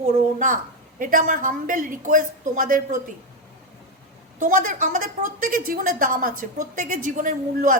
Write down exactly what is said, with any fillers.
করো না, এটা আমার হাম্বেল রিকোয়েস্ট তোমাদের প্রতি। তোমাদের আমাদের প্রত্যেকের জীবনের দাম আছে, প্রত্যেকের জীবনের মূল্য আছে।